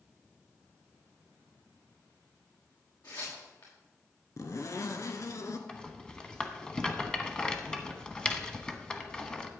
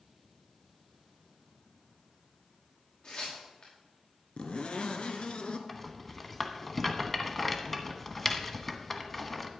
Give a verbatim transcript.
(no speech)